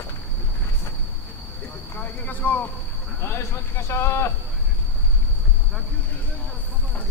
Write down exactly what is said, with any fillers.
行きましょう。はい、しまってきましょう。